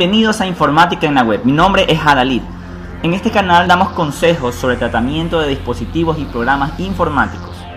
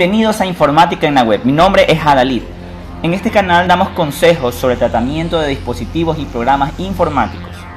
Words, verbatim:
Bienvenidos a Informática en la Web. Mi nombre es Adalid. En este canal damos consejos sobre tratamiento de dispositivos y programas informáticos.